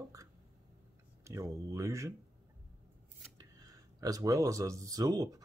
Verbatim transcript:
your illusion, as well as Azula